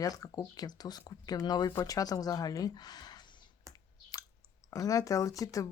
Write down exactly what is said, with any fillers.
Дев'ятка кубків, туз кубків, новий початок взагалі. Знаєте, летіти